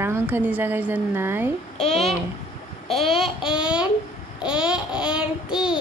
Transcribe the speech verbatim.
हांखोनि जागायजेननाय ए A N A N T